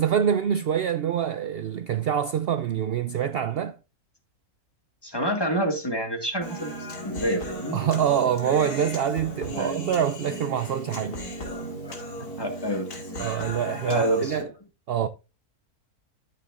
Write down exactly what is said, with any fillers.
استفدنا منه شوية إن هو ال- كان في عاصفة من يومين، سمعت عنها؟ سمعت عنها بس يعني مفيش حاجة حصلت في اسكندرية، فاهمني؟ اه اه ما هو الناس قعدت تقاطع وفي الآخر ما حصلش حاجة. أيوه. اه لا احنا آه، بس عندنا. اه